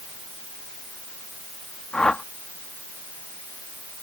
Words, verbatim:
(no speech)